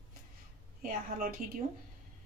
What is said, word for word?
Ja, hallo Tidio.